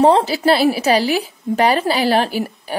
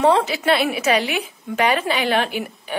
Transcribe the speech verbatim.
Mount Etna in Italy, barren island in